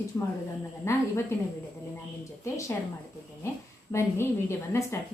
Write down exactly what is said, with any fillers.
Stitch ಮಾಡೋದು ಅನ್ನೋದನ್ನು ಇವತ್ತಿನ ವಿಡಿಯೋದಲ್ಲಿ ನಾನು ನಿಮ್ಮ ಜೊತೆ ಶೇರ್ ಮಾಡ್ತಿದ್ದೇನೆ. ಬನ್ನಿ ವಿಡಿಯೋವನ್ನು ಸ್ಟಾರ್ಟ್